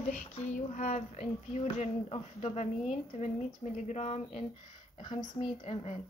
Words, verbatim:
بحكي you have infusion of dopamine ثمانمية ملغ in خمسمية ملغ.